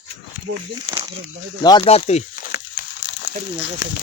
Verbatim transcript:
Lahat-lahat to eh.